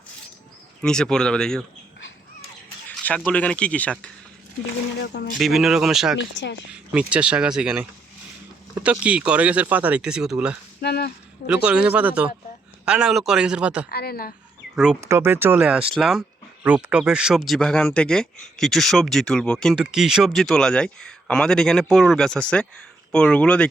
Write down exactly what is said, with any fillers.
নিচে পড়ে যাবে দেখিও। শাকগুলো এখানে কি কি শাক? বিভিন্ন রকমের বিভিন্ন রকমের শাক, মিক্সচার শাক আছে এখানে। তো কি করে গাছের পাতা দেখতেছি কতগুলা। না না এগুলো করে গাছের পাতা তো। আরে না এগুলো করে গাছের পাতা। আরে না। রুপটপে চলে আসলাম। রুপটপের সবজি বাগান থেকে কিছু সবজি তুলবো, কিন্তু কি সবজি তোলা যায়? আমাদের এখানে পরুল গাছ আছে, পরুলগুলো